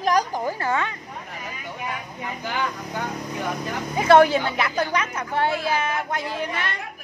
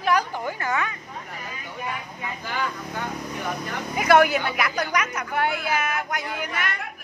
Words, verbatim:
Lớn tuổi nữa. Cái cô gì mình gặp bên quán cà phê uh, Hoa Viên á.